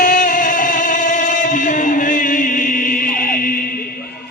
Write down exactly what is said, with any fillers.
(no speech)